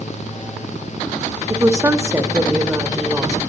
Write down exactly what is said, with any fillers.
It was sunset when we arrived in Lawson.